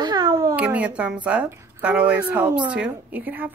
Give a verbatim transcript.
Give me a thumbs up. That always helps too. You can have